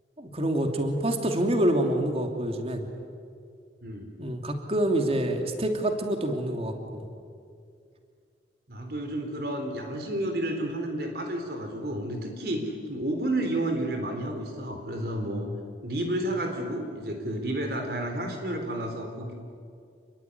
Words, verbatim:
그런 거 좀 파스타 종류별로만 먹는 것 같고 요즘엔 음. 음, 가끔 이제 스테이크 같은 것도 먹는 것 같고. 나도 요즘 그런 양식 요리를 좀 하는데 빠져 있어가지고, 근데 특히 좀 오븐을 이용한 요리를 많이 하고 있어. 그래서 뭐 립을 사가지고 이제 그 립에다 다양한 향신료를 발라서